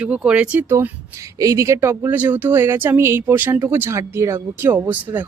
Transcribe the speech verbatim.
টুকু করেছি। তো এই দিকের টপগুলো যেহেতু হয়ে গেছে, আমি এই পোর্শনটুকু ঝাঁট দিয়ে রাখবো। কি অবস্থা দেখো।